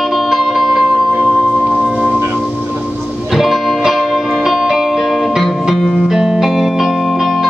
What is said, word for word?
(no speech)